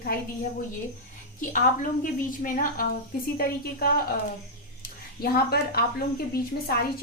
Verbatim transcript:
दिखाई दी है वो ये कि आप लोगों के बीच में ना आ, किसी तरीके का आ, यहाँ पर आप लोगों के बीच में सारी